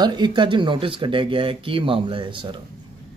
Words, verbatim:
Sir एक अज notice कढ़िया गया है, की मामला है सर?